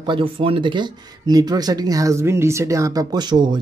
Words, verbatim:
आपका जो फोन है देखिए network setting has been reset यहाँ पे आपको शो हो